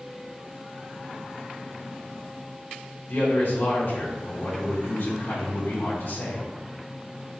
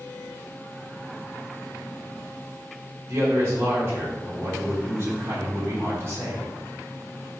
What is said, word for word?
The other is larger, but what it would, whose it kind would be hard to say.